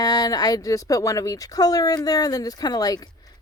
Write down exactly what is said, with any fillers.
And I just put one of each color in there and then just kind of like